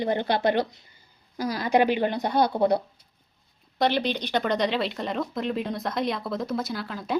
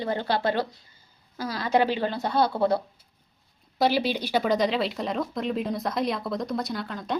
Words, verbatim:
Silver copper ಆ ಥರ ಬೀಡ್ಗಳನ್ನು ಸಹ ಹಾಕೋಬೋದು. Pearl bead ಇಷ್ಟಪಡೋದಾದರೆ white colour pearl ಬೀಡನ್ನು ಸಹ ಇಲ್ಲಿ ಹಾಕೋಬೋದು, ತುಂಬ ಚೆನ್ನಾಗಿ ಕಾಣುತ್ತೆ.